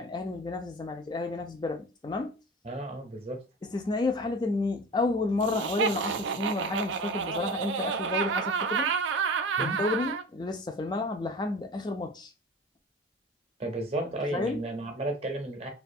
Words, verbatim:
الاهلي مش بينافس الزمالك، الاهلي بينافس بيراميدز، تمام؟ اه اه بالظبط. استثنائيه في حاله ان اول مره حوالي من عشر سنين ولا حاجه، مش فاكر بصراحه امتى اخر دوري حصل في كده، الدوري لسه في الملعب لحد اخر ماتش. بالظبط اه، يعني انا عمال اتكلم ان الاهلي